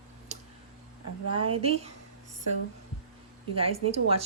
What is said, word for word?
Alrighty, so you guys need to watch